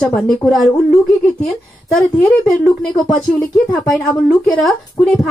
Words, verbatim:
भन्ने कुराहरू उ लुकेकी थिइन्। तर धेरै बेर लुक्नेको पछि उले के थाहा पाइन्, अब लुकेर कुनै